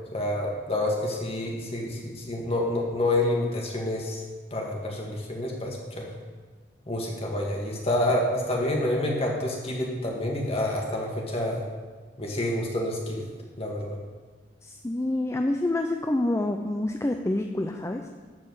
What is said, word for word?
O sea, la verdad es que sí, sí, sí, sí, no, no, no hay limitaciones para las religiones para escuchar música, vaya. Y está, está bien, a mí me encantó Skillet también y a- hasta la fecha me sigue gustando Skillet, la verdad. Sí, a mí se me hace como música de película, ¿sabes?